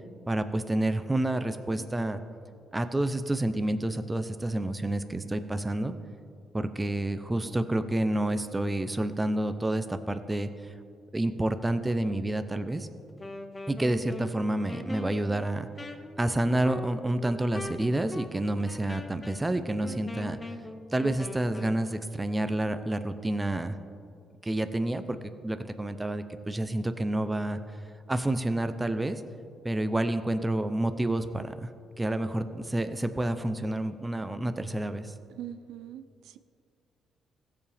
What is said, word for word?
para, pues, tener una respuesta a todos estos sentimientos, a todas estas emociones que estoy pasando, porque justo creo que no estoy soltando toda esta parte importante de mi vida, tal vez, y que de cierta forma me me va a ayudar a a sanar un un tanto las heridas y que no me sea tan pesado y que no sienta tal vez estas ganas de extrañar la la rutina que ya tenía, porque lo que te comentaba de que, pues, ya siento que no va a funcionar tal vez, pero igual y encuentro motivos para que a lo mejor se se pueda funcionar una una tercera vez. Ujú, sí.